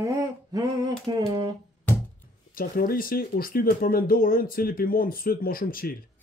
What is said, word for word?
Çakrorisi ushtype për mendorin, cili pimon syt më shumë qil.